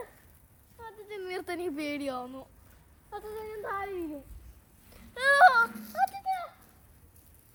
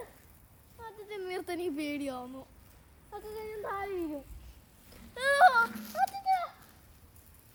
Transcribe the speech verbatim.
അത് തിമിർത്ത് എനിക്ക് പേടിയാവുന്നു. അത് ഞാൻ താഴെ വീഴും.